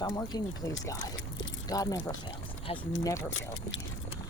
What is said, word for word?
I'm working to please God. God never fails, has never failed me.